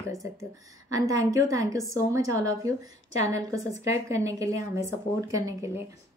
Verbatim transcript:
कर सकते हो। And thank you thank you so much all of you channel को सब्सक्राइब करने के लिए, हमें सपोर्ट करने के लिए।